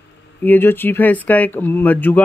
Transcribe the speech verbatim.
ये जो चिप है इसका एक जुगाड़